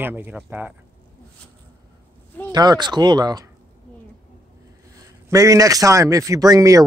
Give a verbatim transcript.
Can't make it up that. That looks cool though. Yeah. Maybe next time if you bring me a